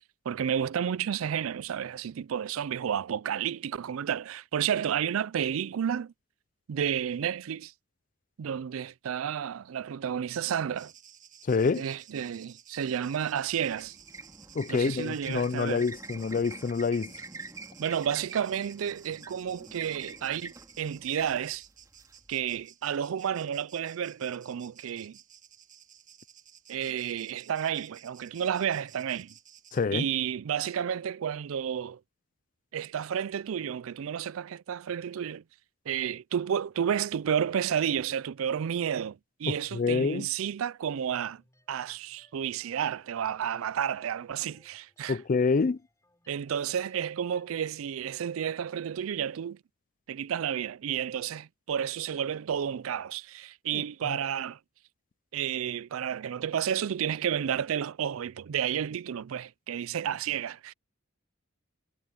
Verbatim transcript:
porque me gusta mucho ese género, ¿sabes? Así tipo de zombies o apocalíptico como tal. Por cierto, hay una película de Netflix donde está la protagonista Sandra. Sí, Este, se llama A Ciegas. ok, No sé si la no, no, llegaste a no la he ver. visto, no la he visto, no la he visto. Bueno, básicamente es como que hay entidades que a los humanos no la puedes ver, pero como que eh, están ahí, pues, aunque tú no las veas, están ahí. Sí, Y básicamente cuando está frente tuyo, aunque tú no lo sepas que está frente tuyo, eh, tú, pu- tú ves tu peor pesadilla, o sea, tu peor miedo, y ok, eso te incita como a, a suicidarte o a, a matarte, algo así. ok. Entonces es como que si esa entidad está frente tuyo, ya tú te quitas la vida. Y entonces por eso se vuelve todo un caos. Y para, eh, para que no te pase eso, tú tienes que vendarte los ojos. Y po- de ahí el título, pues, que dice a ciegas.